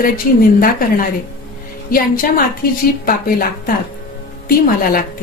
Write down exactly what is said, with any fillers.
त्याची निंदा करणारे यांच्या माथी जी पापे लागतात ती मला लागतील.